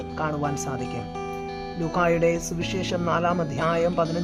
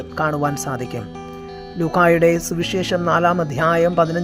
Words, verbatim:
കാണുവാൻ സാധിക്കും. ലൂക്കായുടെ സുവിശേഷം നാലാം അധ്യായം പതിനഞ്ച്